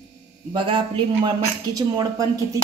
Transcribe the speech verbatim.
बघा आपली मटकीची मोड पण किती